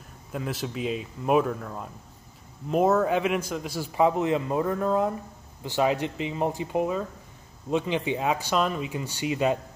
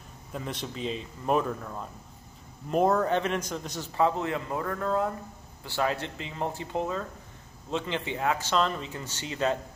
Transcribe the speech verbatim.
then this would be a motor neuron. More evidence that this is probably a motor neuron, besides it being multipolar. Looking at the axon, we can see that